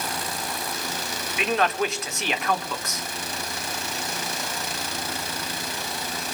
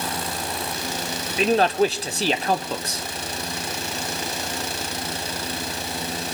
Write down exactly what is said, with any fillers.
I do not wish to see account books.